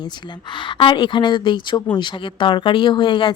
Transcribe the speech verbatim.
নিয়েছিলাম। আর এখানে তো দেখছো পুঁই শাকের তরকারিও হয়ে গেছে।